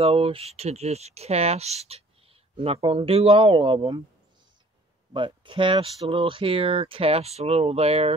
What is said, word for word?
those to just cast. I'm not going to do all of them, but cast a little here, cast a little there.